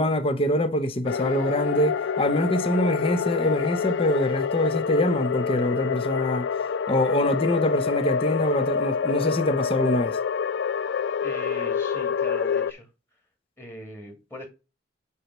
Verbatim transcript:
a cualquier hora porque si pasaba algo grande, al menos que sea una emergencia, emergencia, pero de resto a veces te llaman porque la otra persona, o, o no tiene otra persona que atienda, o no, no sé si te ha pasado alguna vez. Eh, sí, claro, de hecho. Eh, por,